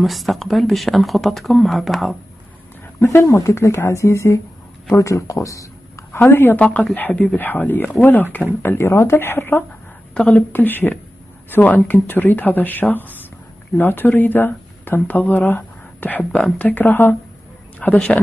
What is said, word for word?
مستقبل بشأن خططكم مع بعض. مثل ما قلت لك عزيزي برج القوس، هذه هي طاقة الحبيب الحالية، ولكن الإرادة الحرة تغلب كل شيء، سواء كنت تريد هذا الشخص لا تريده، تنتظره، تحبه أم تكرهه، هذا شأن